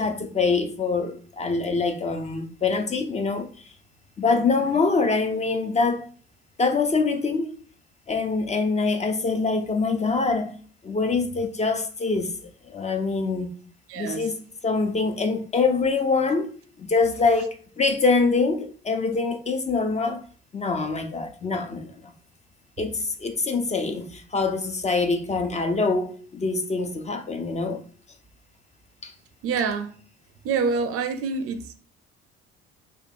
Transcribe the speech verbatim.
had to pay for a, like um penalty, you know, but no more. I mean that that was everything, and and I, I said like, oh my god, where is the justice? I mean, this Yes. is something, and everyone just like pretending everything is normal. No, oh my god, no, no, no, no. It's it's insane how the society can allow these things to happen. You know. Yeah. Yeah, well, I think it's